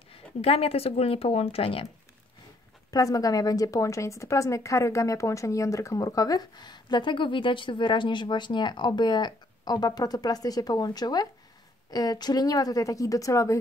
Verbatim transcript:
Gamia to jest ogólnie połączenie. Plazmogamia będzie połączenie cytoplazmy, karyogamia połączenie jąder komórkowych. Dlatego widać tu wyraźnie, że właśnie obie, oba protoplasty się połączyły, yy, czyli nie ma tutaj takich docelowych